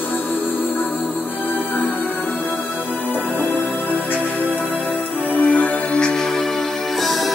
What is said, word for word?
(no speech)